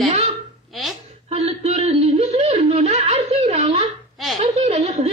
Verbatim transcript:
Eh?